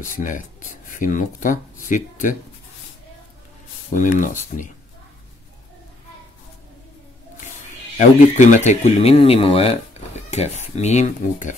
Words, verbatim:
اثنات في النقطة ستة ومن ناقص اتنين. أوجد قيمتي كل من ميم وكاف، ميم وكاف.